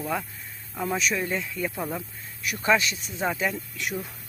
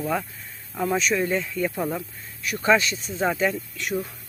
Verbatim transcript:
Ama şöyle yapalım. Şu karşısı zaten şu